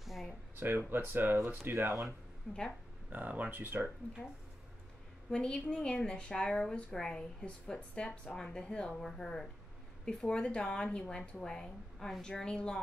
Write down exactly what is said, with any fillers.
Right. So let's uh, let's do that one. Okay. Uh, why don't you start? Okay. When evening in the shire was grey, his footsteps on the hill were heard. Before the dawn he went away, on journey long.